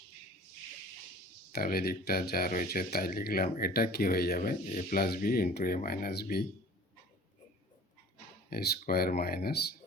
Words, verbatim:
তাহলে দিকটা যা রয়েছে তাই লিখলাম। এটা কি হয়ে যাবে, এ প্লাস বি ইন্টু এ মাইনাস বি স্কোয়ার মাইনাস